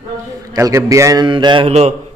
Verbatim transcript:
কালকে বিআইনরা হলো